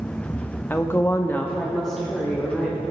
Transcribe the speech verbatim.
I will go on now, for I must hurry, or my